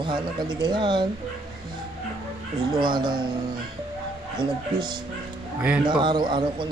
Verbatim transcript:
Luha ng kaligayahan, luha ng hinagpis na araw-araw ko